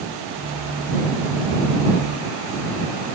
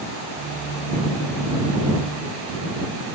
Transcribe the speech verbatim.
(no speech)